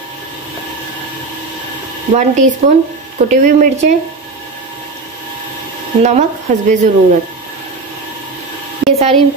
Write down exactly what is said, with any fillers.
One teaspoon कुटी हुई मिर्चें, नमक हस्बे ज़रूरत। ये सारी